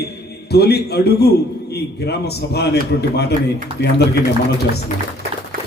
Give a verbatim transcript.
తొలి అడుగు ఈ గ్రామ సభ అనేటువంటి మాటని మీ అందరికీ నేను మనవి చేస్తున్నాను.